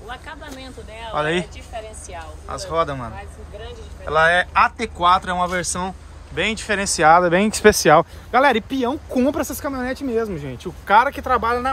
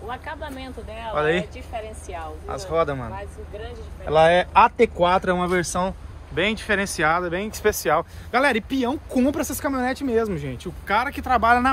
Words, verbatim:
O acabamento dela Olha aí. é diferencial. As rodas, mano. Mas o grande diferencial. Ela é A T quatro, é uma versão bem diferenciada, bem especial. Galera, e peão compra essas caminhonetes mesmo, gente. O cara que trabalha na